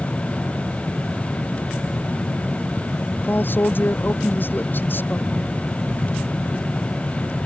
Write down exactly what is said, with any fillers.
Tall soldier opened his lips and spoke.